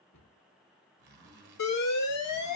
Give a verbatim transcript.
(no speech)